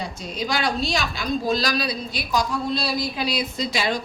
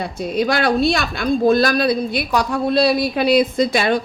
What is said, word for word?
যাচ্ছে। এবার উনি আমি বললাম না, দেখুন যে কথাগুলো আমি এখানে এসছে তেরো